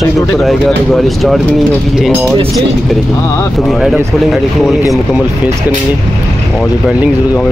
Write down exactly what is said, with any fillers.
ऊपर आएगा तो गाड़ी स्टार्ट भी नहीं होगी और भी करेगी। तो भी हेड अप खोलेंगे, खोल के मुकम्मल फेस करेंगे और जो बेल्डिंग जरूरत